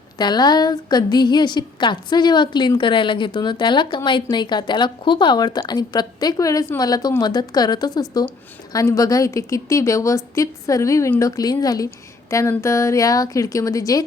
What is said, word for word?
त्याला कधीही अशी काचं जेव्हा क्लीन करायला घेतो ना, त्याला माहीत नाही का त्याला खूप आवडतं आणि प्रत्येक वेळेस मला तो मदत करतच असतो. आणि बघा इथे किती व्यवस्थित सर्व विंडो क्लीन झाली. त्यानंतर या खिडकीमध्ये जे